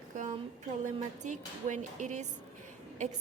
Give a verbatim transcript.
become problematic when it is